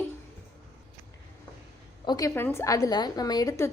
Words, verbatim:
okay friends, அதில் நம்ம எடுத்து